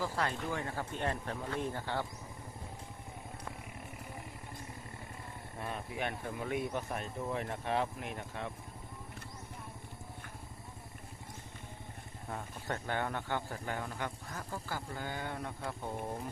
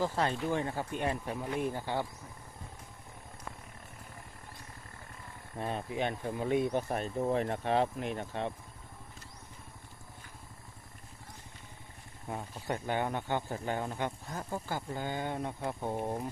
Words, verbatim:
ก็ใส่ด้วยนะครับพี่แอนแฟมิลี่นะครับอ่าพี่แอนแฟมิลี่ก็ใส่ด้วยนะครับนี่นะครับอ่าก็เสร็จแล้วนะครับเสร็จแล้วนะครับพระก็กลับแล้วนะครับผม